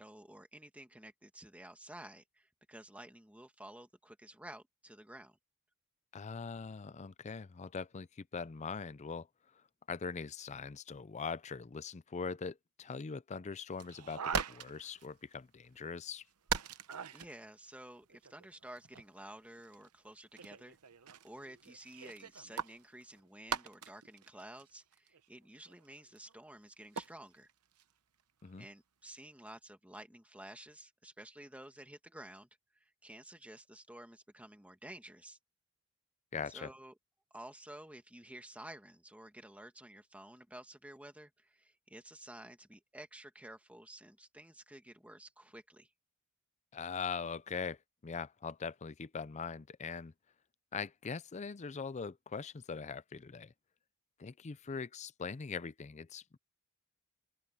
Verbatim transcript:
shadow, or anything connected to the outside, because lightning will follow the quickest route to the ground. Ah, okay. I'll definitely keep that in mind. Well, are there any signs to watch or listen for that tell you a thunderstorm is about to get worse or become dangerous? Yeah, so if thunder starts getting louder or closer together, or if you see a sudden increase in wind or darkening clouds, it usually means the storm is getting stronger. Hmm. And seeing lots of lightning flashes, especially those that hit the ground, can suggest the storm is becoming more dangerous. Gotcha. So, also, if you hear sirens or get alerts on your phone about severe weather, it's a sign to be extra careful since things could get worse quickly. Oh, okay. Yeah, I'll definitely keep that in mind. And I guess that answers all the questions that I have for you today. Thank you for explaining everything. It's